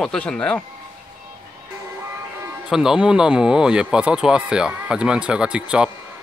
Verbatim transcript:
어떠셨나요? 전 너무너무 예뻐서 좋았어요. 하지만 제가 직접